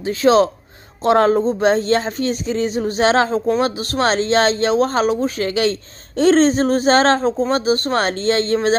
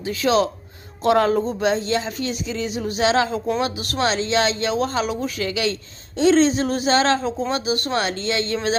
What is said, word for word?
disho qoraal lagu baahiyay xafiiska ra'iisul wasaaraha xukuumadda Soomaaliya ayaa waxa lagu sheegay in ra'iisul wasaaraha xukuumadda Soomaaliya iyo